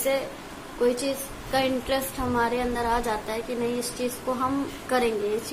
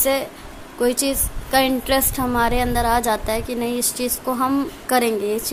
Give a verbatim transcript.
से कोई चीज़ का इंटरेस्ट हमारे अंदर आ जाता है कि नहीं इस चीज़ को हम करेंगे, इस